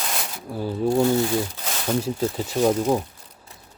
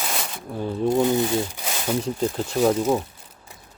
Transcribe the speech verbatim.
어, 요거는 이제 점심 때 데쳐가지고